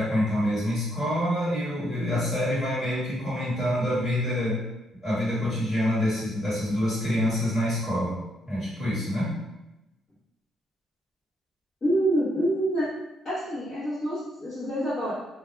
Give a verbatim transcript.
frequentam a mesma escola e, o, e a série vai meio que comentando a vida, a vida cotidiana desse, dessas duas crianças na escola. É tipo isso, né? Hum, hum, assim, essas duas, esses dois agora.